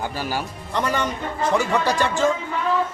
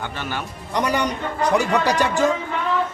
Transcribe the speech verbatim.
আপনার নাম? আমার নাম স্বরূপ ভট্টাচার্য।